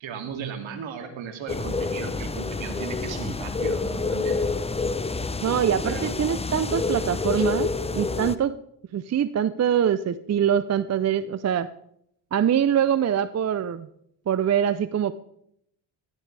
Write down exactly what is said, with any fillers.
que vamos de la mano ahora con eso del contenido, que el contenido tiene que ser rápido, ¿no? También. No, y aparte tienes tantas plataformas y tantos, pues sí, tantos estilos, tantas series, o sea, a mí luego me da por, por ver así como